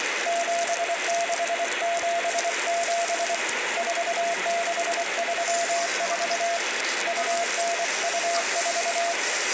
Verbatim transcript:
(no speech)